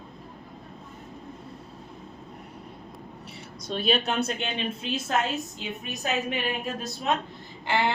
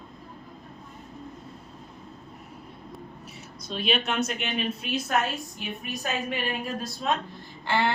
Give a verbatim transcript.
So here comes again in free size, ये free size में रहेगा this one, and